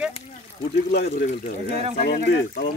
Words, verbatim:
পুঁটিগুলো আগে ধরে ফেলতে হবে।